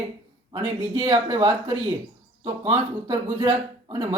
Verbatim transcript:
અને બીજી આપણે વાત કરીએ તો કચ્છ, ઉત્તર ગુજરાત અને